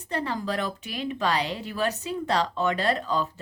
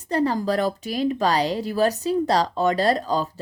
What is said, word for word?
the number obtained by reversing the order of the